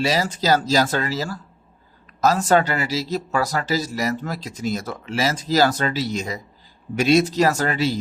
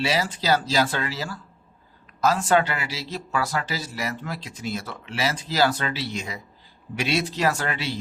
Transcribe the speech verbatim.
length की ये uncertainty है ना, अनसर्टेनिटी की परसेंटेज लेंथ में कितनी है, तो लेंथ की अनसर्टेनिटी ये है, ब्रीथ की अनसर्टेनिटी